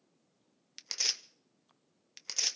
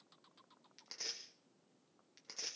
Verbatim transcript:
(no speech)